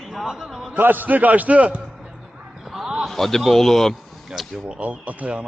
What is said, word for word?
Kaçtı kaçtı. Hadi be oğlum. Ya Cevo al at ayağına.